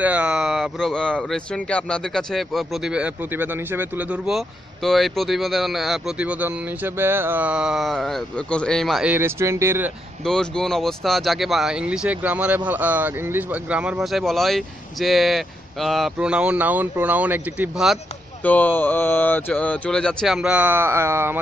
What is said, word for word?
রেস্টুরেন্টকে আপনাদের কাছে প্রতিবেদন হিসেবে তুলে ধরবো। তো এই প্রতিবেদন প্রতিবেদন হিসেবে এই রেস্টুরেন্টটির দোষ গুণ অবস্থা, যাকে ইংলিশে গ্রামারে ইংলিশ গ্রামার ভাষায় বলা হয় যে pronoun noun pronoun adjective verb. তো চলে যাচ্ছে আমরা